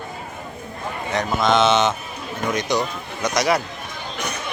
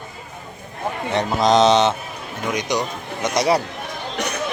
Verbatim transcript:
Ayan mga ano rito, latagan.